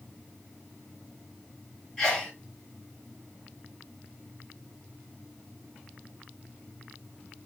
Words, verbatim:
(no speech)